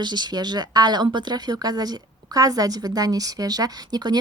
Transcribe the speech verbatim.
świeży, ale on potrafi ukazać, ukazać wydanie świeże, niekoniecznie